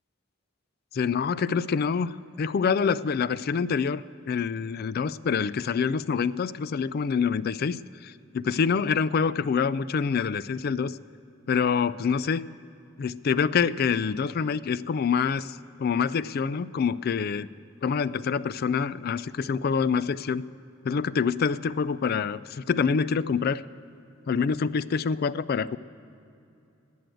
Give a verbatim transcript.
Sí, no, ¿qué crees que no? He jugado las la versión anterior, el el dos, pero el que salió en los noventas, creo salió como en el noventa y seis. Y pues sí, ¿no? Era un juego que jugaba mucho en mi adolescencia, el dos, pero, pues, no sé, este, veo que que el dos remake es como más como más de acción, ¿no? Como que cámara en tercera persona, así que sea un juego más de acción. ¿Qué es lo que te gusta de este juego para? Pues, es que también me quiero comprar al menos un PlayStation cuatro para ju